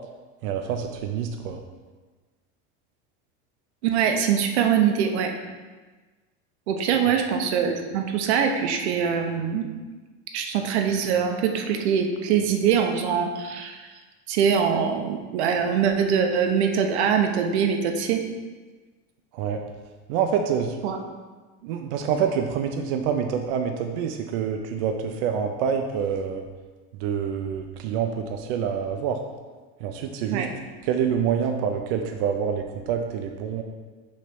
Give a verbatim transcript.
Et à la fin, ça te fait une liste, quoi. Ouais, c'est une super bonne idée, ouais. Au pire, ouais, je pense, euh, je prends tout ça et puis je fais, euh, je centralise euh, un peu toutes les, toutes les idées en faisant, tu sais, en, bah, en mode euh, méthode A, méthode B, méthode C. Ouais. Non, en fait, euh, Ouais. parce qu'en fait, le premier truc que j'aime pas, méthode A, méthode B, c'est que tu dois te faire un pipe euh, de clients potentiels à avoir. Et ensuite, c'est juste Ouais. quel est le moyen par lequel tu vas avoir les contacts et les bons.